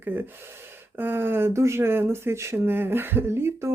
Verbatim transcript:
Дуже насичене літо.